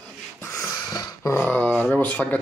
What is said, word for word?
Uh, abbiamo sfagato